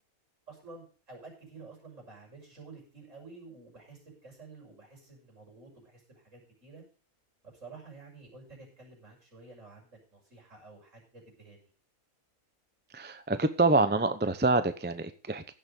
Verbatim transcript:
أصلًا أوقات كتيرة أصلًا ما باعملش شغل كتير أوي، وباحس بكسل وباحس إني مضغوط وباحس بحاجات كتيرة، فبصراحة يعني قُلت آجي أتكلم معاك شوية لو عندك نصيحة أو حاجة تدّيها لي. أكيد طبعًا أنا أقدر أساعدك، يعني اك احكِ